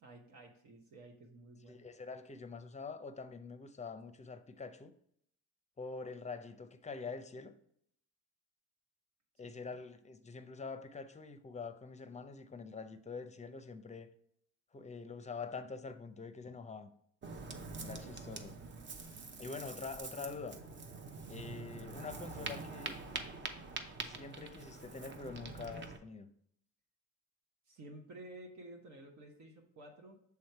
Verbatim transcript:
Ike, Ike, sí, sí, Ike es muy Sí, bueno. ese era el que yo más usaba. O también me gustaba mucho usar Pikachu por el rayito que caía del cielo. Ese era el, es- yo siempre usaba Pikachu y jugaba con mis hermanos y con el rayito del cielo siempre ju- eh, lo usaba tanto hasta el punto de que se enojaban. Era chistoso. Y bueno, otra, otra duda. Eh, una consola que siempre quisiste tener pero nunca has tenido. Siempre he querido tener el PlayStation cuatro,